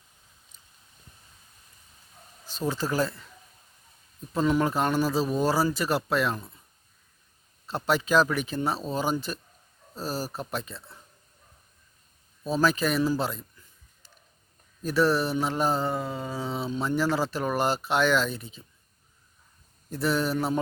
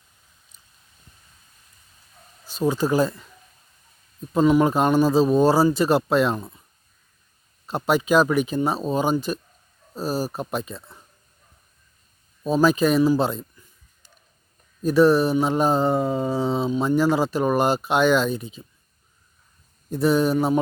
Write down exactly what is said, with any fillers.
സുഹൃത്തുക്കളെ, ഇപ്പം നമ്മൾ കാണുന്നത് ഓറഞ്ച് കപ്പയാണ്. കപ്പയ്ക്ക പിടിക്കുന്ന ഓറഞ്ച് കപ്പയ്ക്ക, ഓമയ്ക്ക എന്നും പറയും. ഇത് നല്ല മഞ്ഞ നിറത്തിലുള്ള കായായിരിക്കും. ഇത് നമ്മൾ